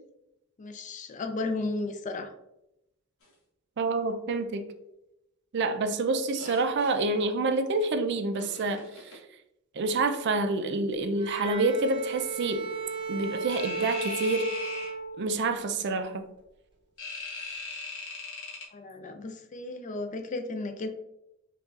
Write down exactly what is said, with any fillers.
مش اكبر همومي الصراحة. اه فهمتك. لا بس بصي الصراحة يعني هما الاتنين حلوين، بس مش عارفة ال- ال- الحلويات كده بتحسي بيبقى فيها إبداع كتير. مش عارفة الصراحة. لا لا بصي، هو فكرة انك